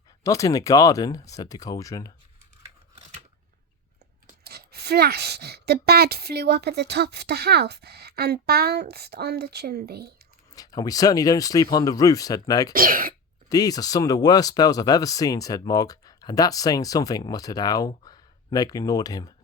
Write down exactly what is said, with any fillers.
Not in the garden, said the cauldron. Flash! The bed flew up at the top of the house and bounced on the chimney. And we certainly don't sleep on the roof, said Meg. These are some of the worst spells I've ever seen, said Mog. And that's saying something, muttered Owl. Meg ignored him.